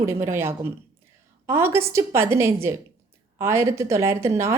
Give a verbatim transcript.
விடுமுறையாகும். August பதினைந்து ஆயிரத்தி தொள்ளாயிரத்தி நாற்பத்தி